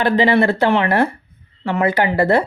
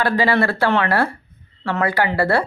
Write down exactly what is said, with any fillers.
മർദ്ദന നൃത്തമാണ് നമ്മൾ കണ്ടത്.